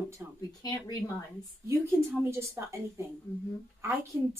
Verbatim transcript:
Don't tell me. We can't read minds. You can tell me just about anything. Mm-hmm. I can